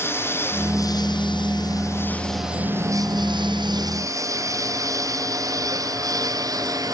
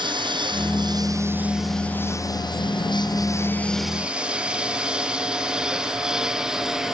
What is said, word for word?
(no speech)